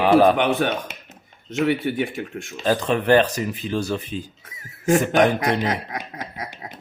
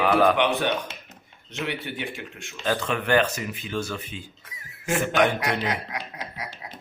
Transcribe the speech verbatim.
Écoute, Bowser, je vais te dire quelque chose. Être vert, c'est une philosophie. C'est pas une tenue.